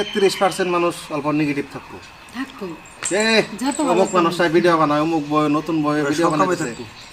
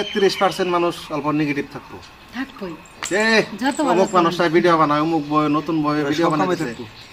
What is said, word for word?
ত্রিশ পার্সেন্ট মানুষ অল্প নেগেটিভ থাকবো থাকবো এ যত অমুক মানুষটা ভিডিও বানায় অমুক বই নতুন বই ভিডিও বানায়